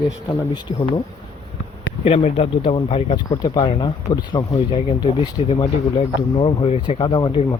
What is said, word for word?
বেশ টানা বৃষ্টি হলো। গ্রামের দাদু তেমন ভারী কাজ করতে পারে না, পরিশ্রম হয়ে যায়, কিন্তু বৃষ্টিতে মাটিগুলো একদম নরম হয়ে গেছে, কাদা মাটির মতো।